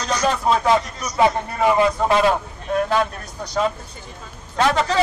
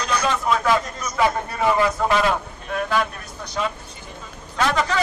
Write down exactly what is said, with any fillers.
Hogy az az volt, akit tudták, hogy miről van szó már a Nándi biztosan. Tehát a